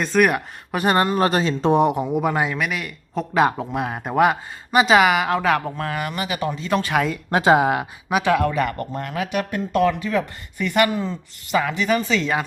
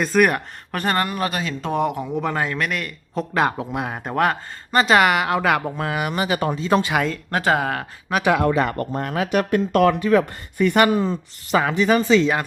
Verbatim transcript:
เสื้อเพราะฉะนั้นเราจะเห็นตัวของโอบานายไม่ได้พกดาบออกมาแต่ว่าน่าจะเอาดาบออกมาน่าจะตอนที่ต้องใช้น่าจะน่าจะเอาดาบออกมาน่าจะเป็นตอนที่แบบซีซั่นสามซีซั่นสี่อ่ะ